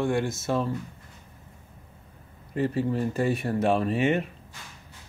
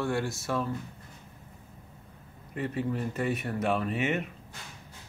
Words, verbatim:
There is some repigmentation down here.